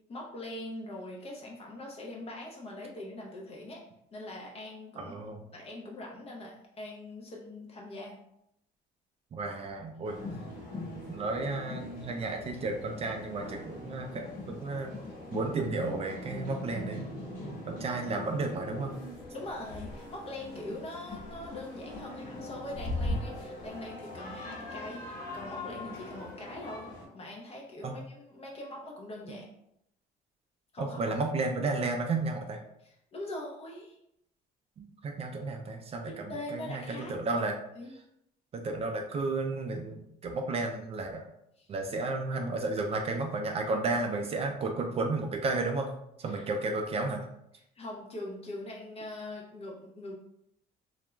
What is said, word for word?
móc len rồi cái sản phẩm đó sẽ đem bán xong rồi lấy tiền để làm từ thiện ấy, nên là An cũng Ồ, tại An cũng rảnh nên là An xin tham gia. và ôi nói à, anh ngại chứ chợt con trai nhưng mà chợt cũng à, cũng à, muốn tìm hiểu về cái móc len đấy. Con trai làm vẫn được mà đúng không? Đúng rồi, móc len kiểu nó nó đơn giản hơn nha so với đan len ấy. Đan len thì cần hai cây, còn móc len thì chỉ cần một cái thôi. Mà An thấy kiểu mấy Ồ, cái mấy cái móc nó cũng đơn giản, không ồ, vậy là khó. móc len với đan len nó khác nhau hả ta? Đúng rồi, Khác nhau chỗ nào ta? Sao lại cầm một tên nó cái là hai cái tôi tưởng đâu khác. là Ừ. tôi tưởng đâu là cứ mình kiểu móc len là là sẽ hai mọi người dùng hai cây móc vào nhà ai còn đan là mình sẽ cuốn cuốn cuốn mình một cái cây đúng không? Xong mình kéo kéo kéo kéo này. Không, trường trường đang ờ, ngược ngược